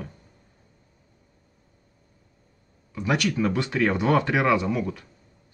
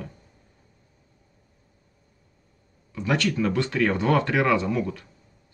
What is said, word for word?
значительно быстрее, в два-три раза могут